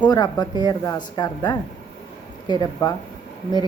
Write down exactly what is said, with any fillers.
ਉਹ ਰੱਬ ਅੱਗੇ ਅਰਦਾਸ ਕਰਦਾ ਕਿ ਰੱਬਾ ਮੇਰੇ